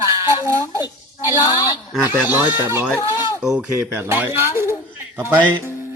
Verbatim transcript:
แปดร้อยแปดร้อยอ่าแปดร้อยแปดร้อยโอเคแปดร้อยต่อไป